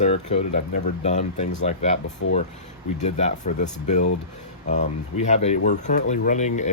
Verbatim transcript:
Cerakoted. I've never done things like that before. We did that for this build. Um, we have a, we're currently running a